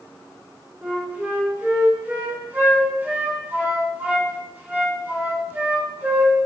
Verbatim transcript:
(no speech)